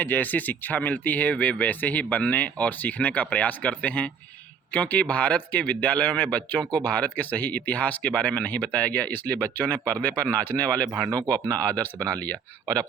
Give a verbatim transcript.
जैसी शिक्षा मिलती है वे वैसे ही बनने और सीखने का प्रयास करते हैं, क्योंकि भारत के विद्यालयों में बच्चों को भारत के सही इतिहास के बारे में नहीं बताया गया, इसलिए बच्चों ने पर्दे पर नाचने वाले भांडों को अपना आदर्श बना लिया और